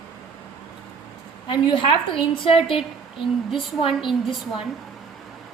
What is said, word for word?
and you have to insert it in this one in this one